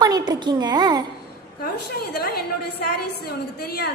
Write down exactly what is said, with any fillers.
பண்ணிட்டு இருக்கீங்க? கௌஷம், இதெல்லாம் என்னோட சாரீஸ், உனக்கு தெரியாது?